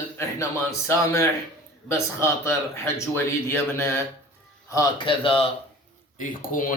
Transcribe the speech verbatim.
احنا ما نسامح بس خاطر حج وليد يمنى هكذا يكون.